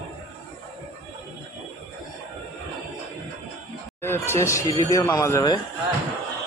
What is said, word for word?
হচ্ছে সিঁড়ি দিয়েও নামা যাবে।